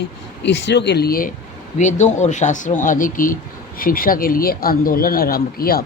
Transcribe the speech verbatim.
स्त्रियों के लिए वेदों और शास्त्रों आदि की शिक्षा के लिए आंदोलन आरंभ किया।